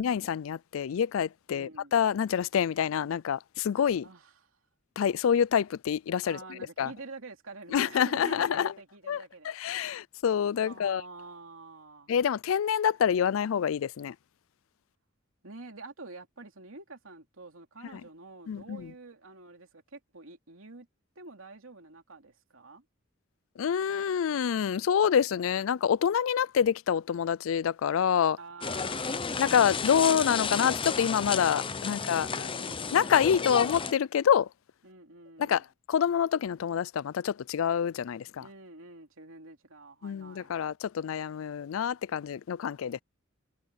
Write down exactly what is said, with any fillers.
ニャイさんに会って家帰ってまたなんちゃらしてみたいな、なんかすごいタイそういうタイプっていらっしゃるじゃないですか。そうなんか、えーでも天然だったら言わない方がいいですね。ねえ、で、あとやっぱりそのゆいかさんとその彼はい。女のうんうん。どういう、あの、あれですか、結構い言っても大丈夫な仲ですか？うーん、そうですね。なんか大人になってできたお友達だから、なんあかどうなのかなってちょっと今まだ、なんか仲いいとは思ってるけど、あー、うんうん。なんか子供の時の友達とはまたちょっと違うじゃないですか。うんうん、違う全然違う。はいうん、だかはいはい。らちょっと悩むなって感じの関係です。